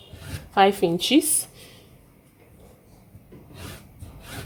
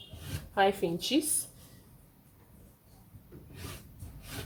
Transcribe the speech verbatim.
five inches.